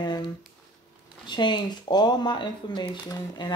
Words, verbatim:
and changed all my information, and